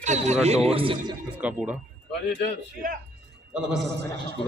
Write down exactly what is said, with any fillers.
पूरा डोर इसका पूरा